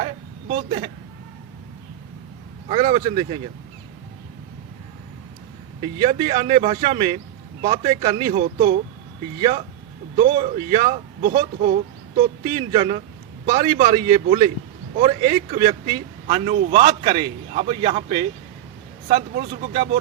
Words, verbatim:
बोलते हैं। अगला वचन देखेंगे, यदि अन्य भाषा में बातें करनी हो तो या दो या बहुत हो तो तीन जन बारी बारी ये बोले और एक व्यक्ति अनुवाद करे। अब यहाँ पे संत पुरुष को क्या बोल